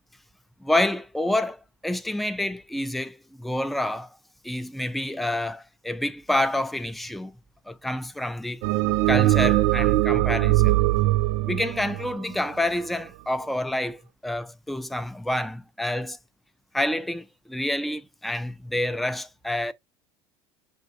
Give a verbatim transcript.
While overestimated is a Golra is maybe a, a big part of an issue uh, comes from the culture and comparison. We can conclude the comparison of our life uh, to someone else, highlighting really and they rush uh,